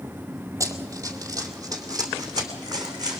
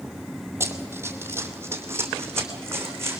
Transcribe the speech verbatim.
(no speech)